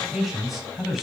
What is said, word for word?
Patience, Heather